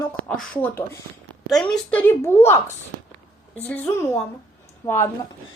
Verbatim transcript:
А що то? Та й містері Бокс з лізуном. Ладно.